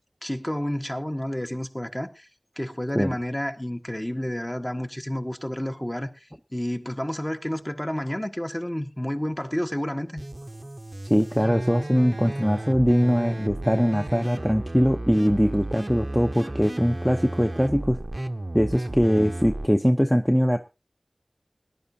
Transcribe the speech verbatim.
chico, un chavo, ¿no? Le decimos por acá, que juega de Sí. manera increíble, de verdad da muchísimo gusto verlo jugar. Y pues vamos a ver qué nos prepara mañana, que va a ser un muy buen partido seguramente. Sí, claro, eso va a ser un encontronazo digno de, de estar en la sala tranquilo y disfrutándolo todo porque es un clásico de clásicos, de esos que, sí- que siempre se han tenido la